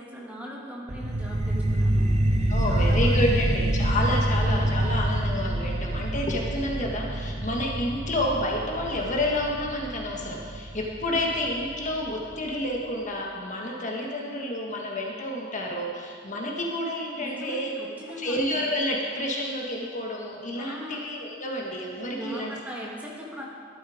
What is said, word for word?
నాలుగు కంపెనీలో జాబ్ తెచ్చుకున్నాను. ఓహ్! వెరీ గుడ్ అండి. చాలా చాలా చాలా ఆనందంగా ఉంది వినడం. అంటే చెప్తున్నాను గదా! మన ఇంట్లో బయట వాళ్ళు ఎవరెలా ఉన్నా మనకనవసరం. ఎప్పుడైతే ఇంట్లో ఒత్తిడి లేకుండా మన తల్లిదండ్రులు మన వెంట ఉంటారో, మనకి కూడా ఏంటంటే నిజమే. ఖచ్చితంగా ఫెయిల్యూర్ అండి. వల్ల డిప్రెషన్‌లోకెళ్ళిపోవడము, ఆ! ఇలాంటివి ఉండవండి. ఎవ్వరికీ ఇలాంటి నాకసల ఎగ్జాక్ట్ ఇప్పుడు